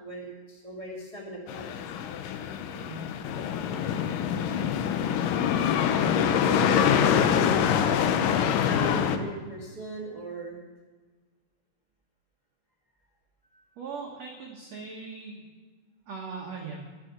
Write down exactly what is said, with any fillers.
when it's already seven o'clock. Person or Well, I could say, uh, ah, yeah.